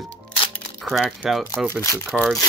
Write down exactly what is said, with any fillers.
crack out open some cards.